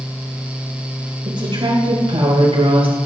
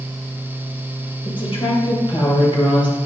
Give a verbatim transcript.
Its attractive power draws